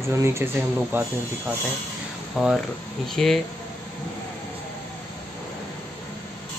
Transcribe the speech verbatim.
जो नीचे से हम लोग बाद में दिखाते हैं। और ये